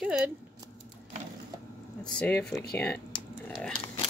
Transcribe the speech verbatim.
good. Let's see if we can't... Uh,